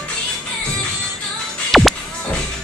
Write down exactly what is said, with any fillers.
(no speech)